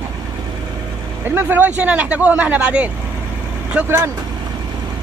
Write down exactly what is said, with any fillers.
المنفلونش هنا نحتاجوهم احنا بعدين. شكرا.